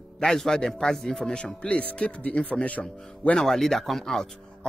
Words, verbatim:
That is why they pass the information. Please keep the information when our leader come out.